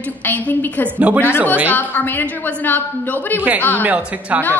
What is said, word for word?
do anything because Nobody's none of awake. us up. Our manager wasn't up. Nobody you was up. You can't email TikTok no,